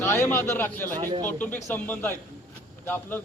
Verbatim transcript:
कायम आदर राखलेला आहे. कौटुंबिक संबंध आहेत. आपलं